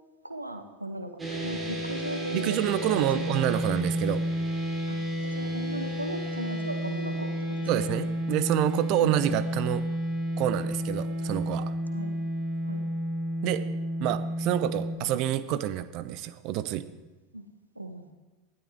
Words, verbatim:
陸上部の子も女の子なんですけど、そうですね。でその子と同じ学科の子なんですけど、その子はでまあその子と遊びに行くことになったんですよ、おとつい。